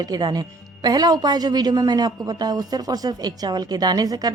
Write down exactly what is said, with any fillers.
के दाने। पहला उपाय जो वीडियो में मैंने आपको बताया वो सिर्फ और सिर्फ एक चावल के दाने से करना